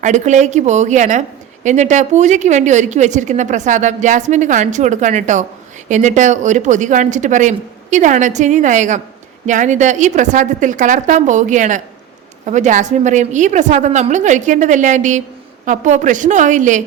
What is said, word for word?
അടുക്കളയിലേക്ക് പോവുകയാണ്. എന്നിട്ട് പൂജയ്ക്ക് വേണ്ടി ഒരുക്കി വെച്ചിരിക്കുന്ന പ്രസാദം ജാസ്മിന് കാണിച്ചു കൊടുക്കാൻ കേട്ടോ. എന്നിട്ട് ഒരു പൊതി കാണിച്ചിട്ട് പറയും, ഇതാണ് ചെന്നി നായകം, ഞാനിത് ഈ പ്രസാദത്തിൽ കലർത്താൻ പോവുകയാണ്. അപ്പോൾ ജാസ്മിൻ പറയും, ഈ പ്രസാദം നമ്മളും കഴിക്കേണ്ടതല്ല ആൻറ്റി, അപ്പോൾ പ്രശ്നമാവില്ലേ?